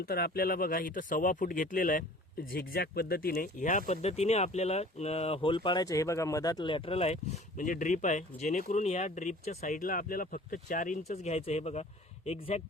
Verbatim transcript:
तर आपल्याला बघा इथं सव्वा फूट घेतलेलं आहे झिगझॅग पद्धतीने. ह्या पद्धतीने आपल्याला होल पाडायचं. हे बघा मधात लॅटरल आहे म्हणजे ड्रीप आहे, जेणेकरून ह्या ड्रीपच्या साईडला आपल्याला फक्त चार इंचच घ्यायचं. हे बघा एक्झॅक्ट